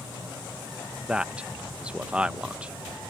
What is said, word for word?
That is what I want.